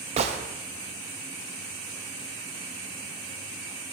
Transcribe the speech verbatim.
(no speech)